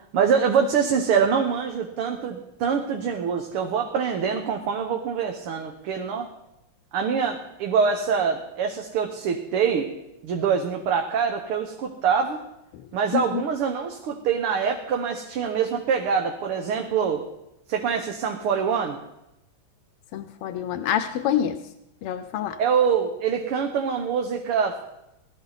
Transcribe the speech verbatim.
Mas eu, eu vou te ser sincero, eu não manjo tanto, tanto de música, eu vou aprendendo conforme eu vou conversando, porque não, a minha, igual essa, essas que eu te citei, de dois mil pra cá, era o que eu escutava, mas algumas eu não escutei na época, mas tinha a mesma pegada. Por exemplo, você conhece Sum quarenta e um? Sum quarenta e um, acho que conheço, já ouvi falar. É o, ele canta uma música